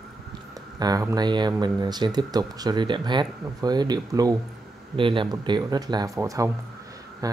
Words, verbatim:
À, hôm nay mình xin tiếp tục series đệm hát với điệu blue. Đây là một điệu rất là phổ thông.